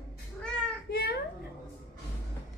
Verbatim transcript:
Yeah?